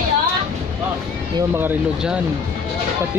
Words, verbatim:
Yung mga relo dyan. Pati